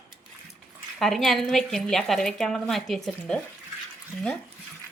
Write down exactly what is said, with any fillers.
കറി ഞാനൊന്നും വെക്കുന്നില്ല, കറി വെക്കാനുള്ളത് മാറ്റി വെച്ചിട്ടുണ്ട്. ഇന്ന്